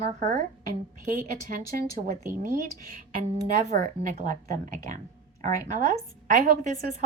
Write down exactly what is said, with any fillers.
or her and pay attention to what they need and never neglect them again. All right, my loves, I hope this was helpful.